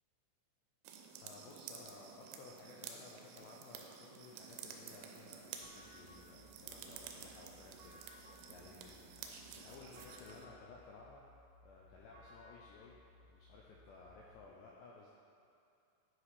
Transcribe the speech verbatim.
آه، بص انا اكتر الحاجات اللي انا بحب العبها على الكمبيوتر الحاجات اللي هي مثلا فيديو الكلام ده اسلحه وحاجات كده يعني. من اول الحاجات اللي انا بدات العبها آه، كان لعبه اسمها اي جي اي، مش عارف انت عارفها ولا لا بس.